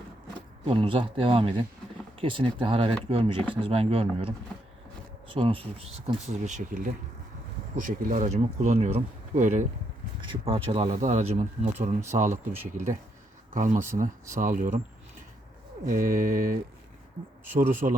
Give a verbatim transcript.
Yolunuza devam edin. Kesinlikle hararet görmeyeceksiniz. Ben görmüyorum. Sorunsuz, sıkıntısız bir şekilde bu şekilde aracımı kullanıyorum. Böyle küçük parçalarla da aracımın motorunun sağlıklı bir şekilde kalmasını sağlıyorum. Ee, sorusu olan